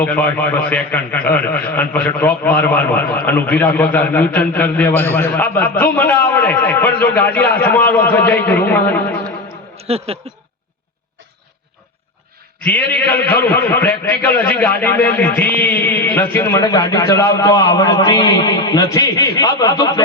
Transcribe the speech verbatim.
five per second third અને પછી ટોપ મારવાનો અને ઊભી રાખો તાર ન્યૂટન કરી દેવાનું આ બધું મને આવડે પણ જો ગાડી હાથમાં આલો તો જાય કે રૂમાલ થિયરિકલ ખરું પ્રેક્ટિકલ હજી ગાડી મેં લીધી નથી મને ગાડી ચલાવતો આવડતી નથી આ બધું